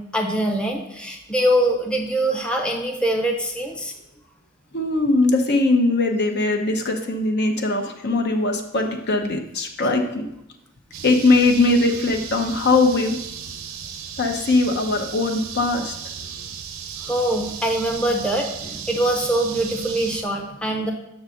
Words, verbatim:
Adrenaline. Do you did you have any favorite scenes? Hmm, the scene where they were discussing the nature of memory was particularly striking. It made me reflect on how we perceive our own past. Oh, I remember that. It was so beautifully shot, and the